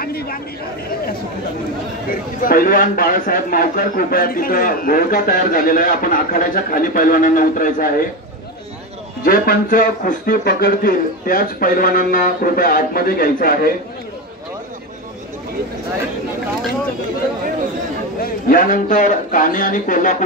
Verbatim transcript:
पैलवान बाळासाहेब मावकर कृपया तिथं घोळका तयार झालेला आहे. आपण आखाड्याच्या खाली पैलवानांना उतरायचं आहे. जे पंच कुस्ती पकडतील त्याच पैलवानांना कृपया आतमध्ये घ्यायचं आहे. यानंतर ठाणे आणि कोल्हापूर